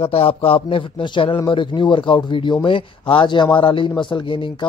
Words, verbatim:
है आपका अपने फिटनेस चैनल में और एक न्यू वर्कआउट वीडियो में। आज है हमारा लीन मसल गेनिंग का